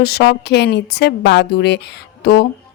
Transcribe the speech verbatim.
সব খেয়ে নিচ্ছে বাদুড়ে। তো